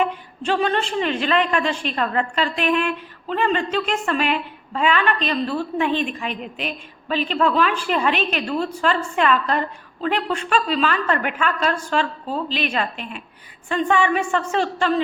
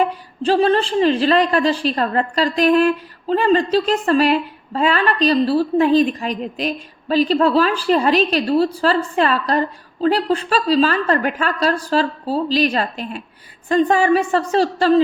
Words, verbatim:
जो मनुष्य निर्जला एकादशी का व्रत करते हैं उन्हें मृत्यु के समय भयानक यमदूत नहीं दिखाई देते, बल्कि भगवान श्री हरि के दूत स्वर्ग से आकर उन्हें पुष्पक विमान पर बैठाकर स्वर्ग को ले जाते हैं। संसार में सबसे उत्तम